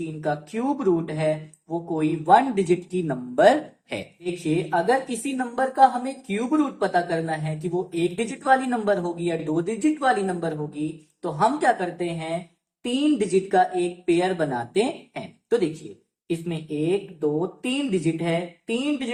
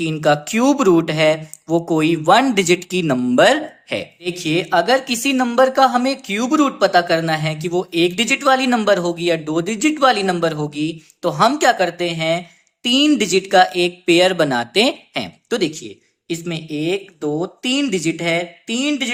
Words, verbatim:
इनका cube root है वो कोई वन डिजिट की नंबर है। देखिए अगर किसी नंबर का हमें क्यूब रूट पता करना है कि वो एक डिजिट वाली नंबर होगी या दो डिजिट वाली नंबर होगी तो हम क्या करते हैं, तीन डिजिट का एक पेयर बनाते हैं। तो देखिए इसमें एक दो तीन डिजिट है, तीन डिजिट